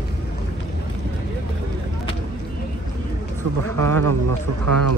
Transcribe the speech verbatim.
सुभान अल्लाह सुभान अल्लाह।